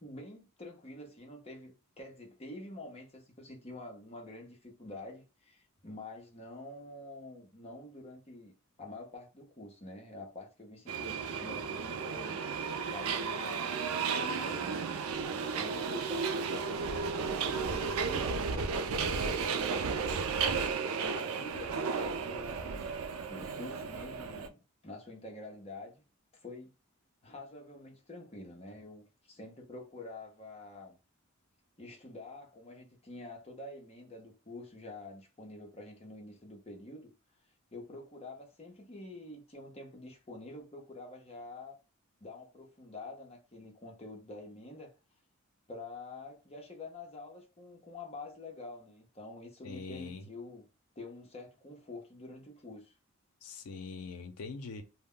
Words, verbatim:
bem tranquilo, assim, não teve, quer dizer, teve momentos assim que eu senti uma, uma grande dificuldade, mas não, não durante a maior parte do curso, né? A parte que eu me senti assim, foi a parte da, da digitação, o curso mesmo, na sua integralidade, foi razoavelmente tranquilo, né? Eu sempre procurava estudar, como a gente tinha toda a emenda do curso já disponível para a gente no início do período, eu procurava, sempre que tinha um tempo disponível, eu procurava já dar uma aprofundada naquele conteúdo da emenda para já chegar nas aulas com, com uma base legal, né? Então, isso me Sim, permitiu ter um certo conforto durante o curso. sim, eu entendi.